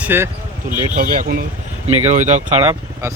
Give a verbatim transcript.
তো লেট হবে, এখনও মেঘের ওয়েদার খারাপ আর